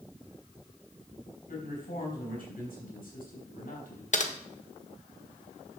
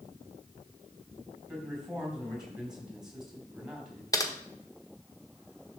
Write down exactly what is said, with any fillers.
Good reforms on which Vincent insisted were not to be